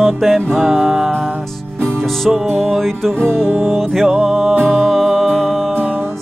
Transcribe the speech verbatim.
No temas, yo soy tu Dios.